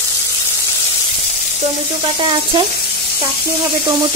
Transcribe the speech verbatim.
tomato কাটা আছে, চাটনি হবে টমেটো